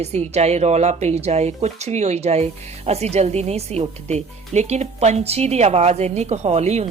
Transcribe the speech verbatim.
ਸੀ, ਚਾਹੇ ਰੌਲਾ ਪਈ ਜਾਏ, ਕੁਛ ਵੀ ਹੋਈ ਜਾਏ, ਅਸੀਂ ਜਲਦੀ ਨਹੀਂ ਸੀ ਉੱਠਦੇ। ਲੇਕਿਨ ਪੰਛੀ ਦੀ ਆਵਾਜ਼ ਇੰਨੀ ਕੁ ਹੌਲੀ